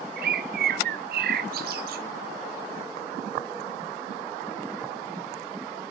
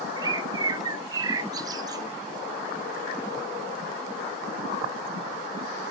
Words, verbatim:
(no speech)